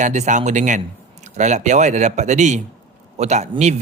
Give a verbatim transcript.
ada sama dengan ralat piawai dah dapat tadi. Oh tak, ni